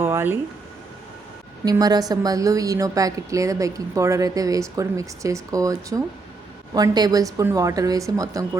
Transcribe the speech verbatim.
వేసుకోవాలి. నిమ్మరసం బదులు ఈనో ప్యాకెట్ లేదా బేకింగ్ పౌడర్ అయితే వేసుకొని మిక్స్ చేసుకోవచ్చు. వన్ టేబుల్ స్పూన్ వాటర్ వేసి మొత్తం కూడా